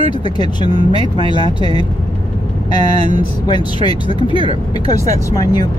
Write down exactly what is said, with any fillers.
To the kitchen, made my latte, and went straight to the computer because that's my new